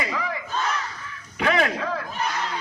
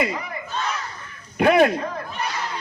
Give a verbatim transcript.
ten.